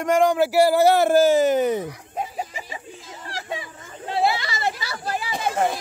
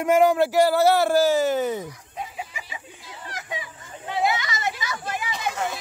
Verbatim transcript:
Primer hombre que lo agarre.